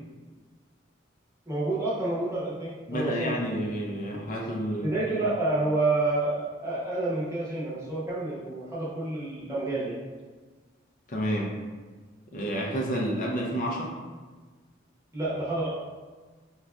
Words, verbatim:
موجود اه كان موجود على الاثنين. بدأ يعني حياته بدايته ال- لا هو اقدم من كده سنه، بس هو كمل وحضر كل الاوجال يعني. تمام. آه، اعتزل قبل ألفين وعشرة. لا ده حضر